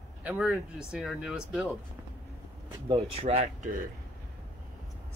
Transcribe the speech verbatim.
And we're introducing our newest build, the Tractor.